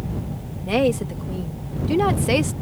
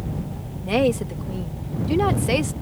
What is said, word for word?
Nay, said the queen, do not say so.